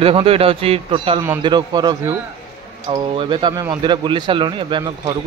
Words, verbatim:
देखो ये टोटाल मंदिर ऊपर व्यू आउ एबे तो आम मंदिर बुली सारे एबे आम घर